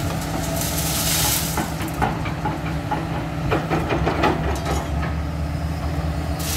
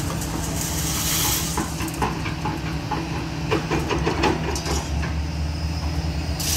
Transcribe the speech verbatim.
(no speech)